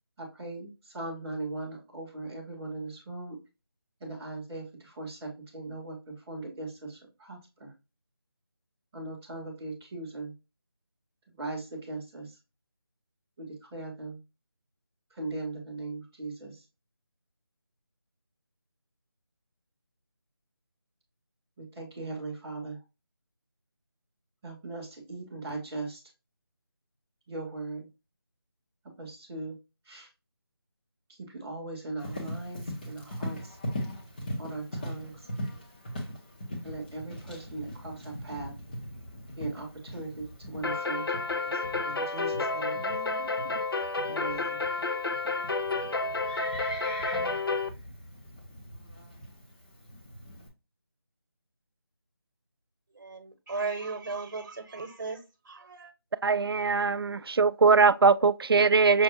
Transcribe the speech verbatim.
I pray Psalm ninety-one over everyone in this room and Isaiah fifty-four seventeen. No weapon formed against us shall prosper. On no tongue of the accuser that rises against us, we declare them condemned in the name of Jesus. We thank you, Heavenly Father, for helping us to eat and digest your word. Help us to keep you always in our minds, in our hearts, on our tongues, and let every person that crosses our path be an opportunity to win a soul to Christ. In Jesus' name. Amen. Or are you available to pray, sis? I am. Shokora pakukerere